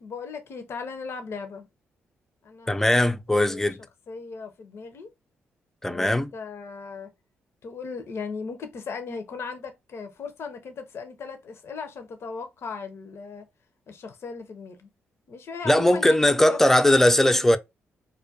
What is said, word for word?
بقول لك ايه، تعالى نلعب لعبة. انا تمام، كويس هحط جدا. شخصية في دماغي، وانت تمام. تقول يعني ممكن تسألني. هيكون عندك فرصة انك انت تسألني ثلاث اسئلة عشان تتوقع ال- الشخصية اللي في دماغي. مش هي لا، عموما ممكن يعني نكتر عدد لعبة. الأسئلة شوية.